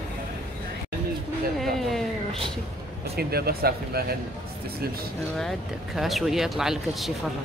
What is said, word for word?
ولكن دابا صافي ما غنستسلمش. وعندك شويه يطلع لك هادشي فرق.